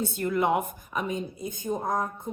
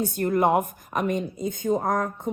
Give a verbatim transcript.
you love. I mean, if you are